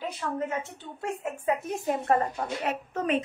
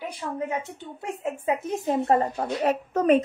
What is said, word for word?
এর সঙ্গে যাচ্ছে two piece exactly same colour পাবে একদম